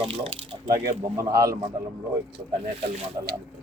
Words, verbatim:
అట్లాగే బొమ్మనహాల్ మండలంలో ఇప్పుడు కనేకల్ మండలానికి